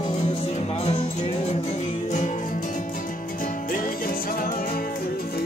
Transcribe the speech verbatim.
wanna see my kid. Big guitar.